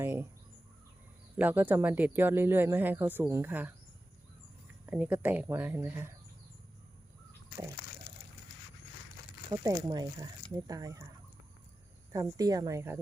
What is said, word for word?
เราก็จะมาเด็ดยอดเรื่อยๆไม่ให้เขาสูงค่ะอันนี้ก็แตกมาเห็นไหมคะแตกเขาแตกใหม่ค่ะไม่ตายค่ะทำเตี้ยใหม่ค่ะ